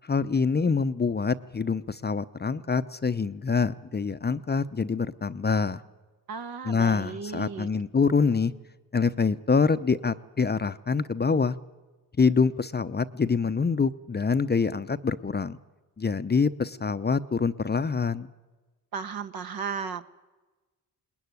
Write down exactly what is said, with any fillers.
Hal ini membuat hidung pesawat terangkat sehingga gaya angkat jadi bertambah. Ah, Nah, saat baik. angin turun nih, elevator dia- diarahkan ke bawah. Hidung pesawat jadi menunduk dan gaya angkat berkurang. Jadi pesawat turun perlahan. Paham, paham.